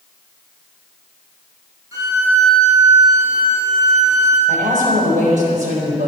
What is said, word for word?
I asked one of the waiters concerning the boat.